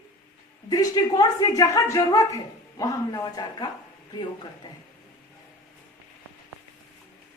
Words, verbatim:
दृष्टिकोण से जहां जरूरत है वहां हम नवाचार का प्रयोग करते हैं।